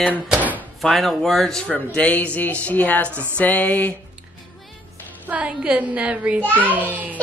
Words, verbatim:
And final words from Daisy. She has to say, fun, good, and everything.